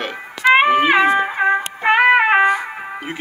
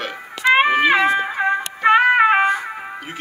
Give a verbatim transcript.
When you